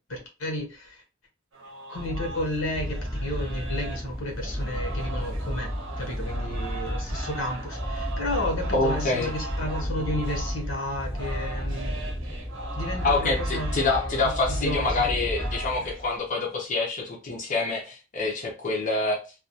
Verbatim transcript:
perché magari con i tuoi colleghi, a parte che io i miei colleghi sono pure persone che vivono con me, capito? Quindi nello stesso campus. Però, capito, nel Ok. senso che si parla solo di università, che mm, diventa Ah, una ok, ti, ti cosa dà, ti dà fastidio fastidiosa. magari, diciamo che quando poi dopo si esce tutti insieme eh, c'è quel,